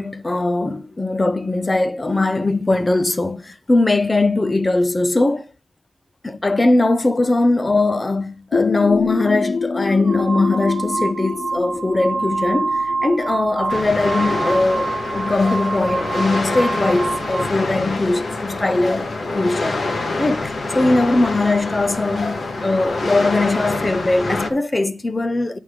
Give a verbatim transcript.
uh, you know, topic means I my weak point also, to make and to eat also. So I can now focus on uh, uh, uh, now Maharashtra and uh, Maharashtra cities uh, food and cuisine, and uh, after that I will uh, come to the point in state-wise uh, food and cuisine, food style and cuisine. Right. So in our Maharashtra, some uh, Lord Ganesha's favorite as per the festival